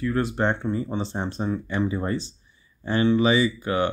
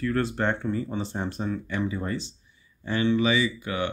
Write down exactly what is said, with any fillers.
curious back to me on the Samsung M device, and like uh,